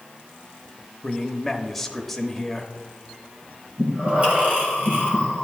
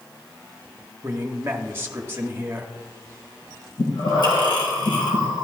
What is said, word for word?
Bringing manuscripts in here.